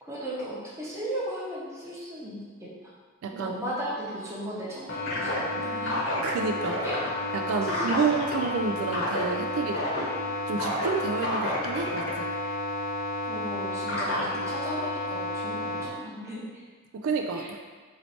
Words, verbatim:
그래도 이렇게 어떻게 쓰려고 하면 쓸 수는 있겠다. 약간 엄마들한테 그 정보들 찾기 되지 않을까? 그니까 약간 이공삼공들한테 혜택이 좀 집중되어 있는 것 같긴 해. 맞지? 어 진짜 이렇게 찾아보니까 정보 엄청 많네. 어 그니까.